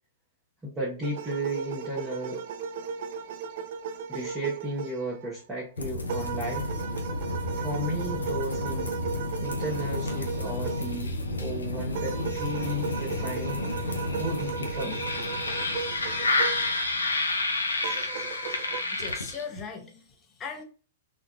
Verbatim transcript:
but deeply internal, reshaping your perspective on life. For me, those in- internal shifts are the one that truly define who we become. Yes, you're right. And